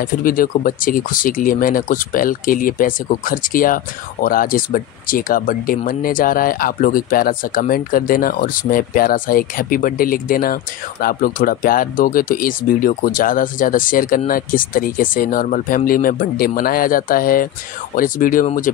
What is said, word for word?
फिर भी देखो बच्चे की खुशी के लिए मैंने कुछ पल के लिए पैसे को खर्च किया और आज इस बच्चे का बर्थडे मनने जा रहा है। आप लोग एक प्यारा सा कमेंट कर देना और उसमें प्यारा सा एक हैप्पी बर्थडे लिख देना और आप लोग थोड़ा प्यार दोगे तो इस वीडियो को ज़्यादा से ज़्यादा शेयर करना किस तरीके से नॉर्मल फैमिली में बर्थडे मनाया जाता है। और इस वीडियो में मुझे